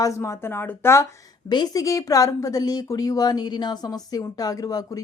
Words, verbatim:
ಮಾತನಾಡುತ್ತಾ ಬೇಸಿಗೆ ಪ್ರಾರಂಭದಲ್ಲಿ ಕುಡಿಯುವ ನೀರಿನ ಸಮಸ್ಯೆ ಉಂಟಾಗಿರುವ ಕುರಿತು